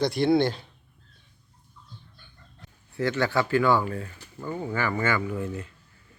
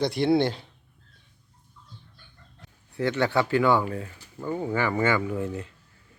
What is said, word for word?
กระถินนี่เสร็จแล้วครับพี่น้องนี่โอ้งามงามเลยนี่